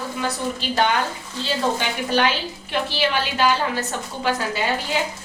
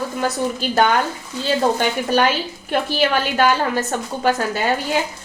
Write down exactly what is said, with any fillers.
मसूर की दाल, ये दो पैकेट लाई क्योंकि ये वाली दाल हमें सबको पसंद है और ये